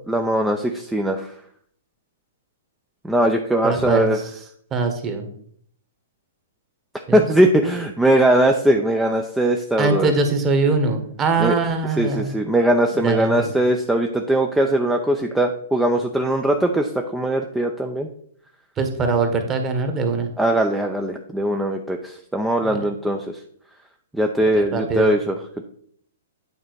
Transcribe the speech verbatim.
La Madonna Sixtina. No, yo qué vas a ver. Anastasio. ¿Ves? Sí, me ganaste, me ganaste esta, Ah, entonces brother. yo sí soy uno. Me- sí, sí, Ah, sí, me ganaste, me ya la entendí. ganaste esta. Ahorita tengo que hacer una cosita. Jugamos otra en un rato que está como divertida también. Pues para volverte a ganar de una. Hágale, hágale, de una, mi pex. Estamos hablando Hágale, entonces. Ya hágale te, yo te rápido. aviso.